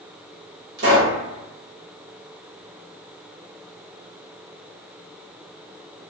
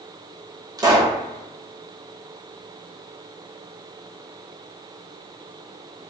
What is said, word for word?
(no speech)